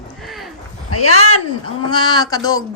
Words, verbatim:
Ayan, ang mga kadog.